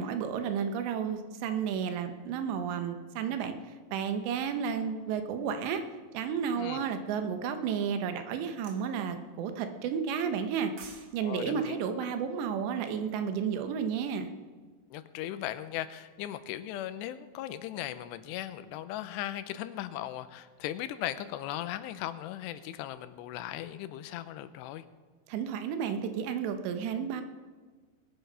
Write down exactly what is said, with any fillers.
Mỗi bữa là nên có rau xanh nè, là nó màu, ờm, xanh đó bạn, vàng cam là về củ quả, trắng nâu Ừm. á là cơm ngũ cốc nè, rồi đỏ với hồng á là của thịt, trứng, cá bạn ha. Nhìn Rồi, đĩa mà đồng thấy ý. đủ ba bốn màu á là yên tâm về dinh dưỡng rồi nha. Nhất trí với bạn luôn nha. Nhưng mà, kiểu như, nếu có những cái ngày mà mình chỉ ăn được đâu đó hai cho đến ba màu à, thì hông biết lúc này có cần lo lắng hay không nữa, hay là chỉ cần là mình bù lại ở những cái bữa sau là được rồi? Thỉnh thoảng đó bạn thì chỉ ăn được từ hai đến ba